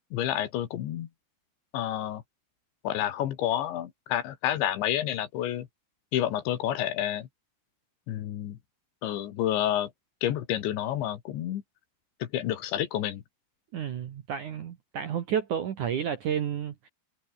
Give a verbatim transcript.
với lại tôi cũng ờ, gọi là không có khá khá giả mấy ấy, nên là tôi hy vọng là tôi có thể ừm, ừ, vừa kiếm được tiền từ nó mà cũng thực hiện được sở thích của mình. Ừm, tại tại hôm trước tôi cũng thấy là trên